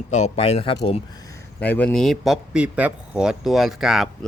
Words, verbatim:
ต่อไปนะครับผมในวันนี้ป๊อปปี้แป๊บขอตัวกราบ